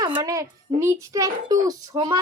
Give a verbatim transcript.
মানে নিচটা একটু সমান